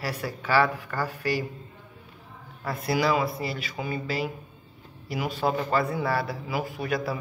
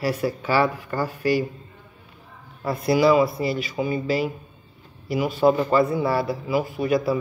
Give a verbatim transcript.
ressecado, ficava feio. Assim não, assim eles comem bem e não sobra quase nada, não suja também.